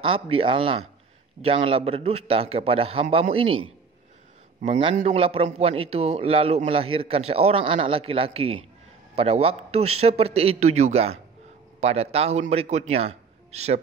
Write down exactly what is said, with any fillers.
Abdi Allah, janganlah berdusta kepada hambamu ini. Mengandunglah perempuan itu lalu melahirkan seorang anak laki-laki. Pada waktu seperti itu juga, pada tahun berikutnya,